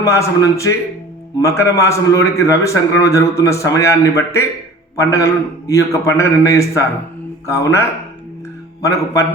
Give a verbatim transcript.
మాసం నుంచి మకర మాసంలోనికి రవి సంక్రమణ జరుగుతున్న సమయాన్ని బట్టి పండుగలు ఈ యొక్క పండుగ నిర్ణయిస్తారు. కావున మనకు